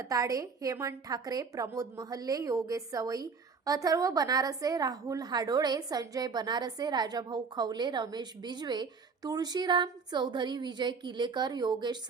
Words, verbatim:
Tade, Hemant Thackeray, Pramod Mahalle, Yogesh Sawai, Atharva Banarase, Rahul Hadole, Sanjay Banarase, Rajabhau Khawale, Ramesh Bijwe, Tulshiram Chaudhari, Vijay किलेकर, Yogesh